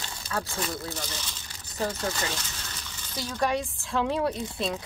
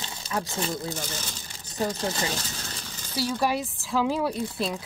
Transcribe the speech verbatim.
Absolutely love it. So, so pretty. So you guys, tell me what you think